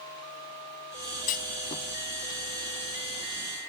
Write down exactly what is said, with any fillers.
(no speech)